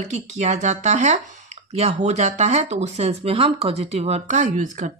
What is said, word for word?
कि किया जाता है या हो जाता है तो उस सेंस में हम कॉजेटिव वर्ब का यूज करते हैं।